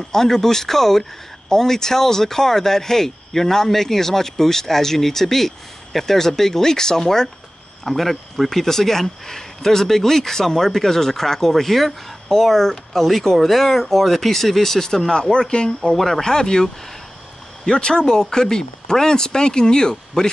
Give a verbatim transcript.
Under boost code only tells the car that, hey, you're not making as much boost as you need to be. If there's a big leak somewhere, I'm gonna repeat this again, if there's a big leak somewhere because there's a crack over here or a leak over there or the P C V system not working or whatever have you, your turbo could be brand spanking new, but if